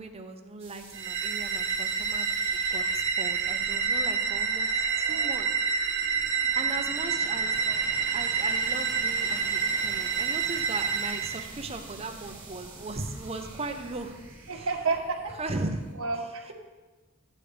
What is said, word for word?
There was no light in my area. My transformer got spoiled, and there was no light for almost two months. And as much as as I love being on the internet, I noticed that my subscription for that month was was was quite low. Wow.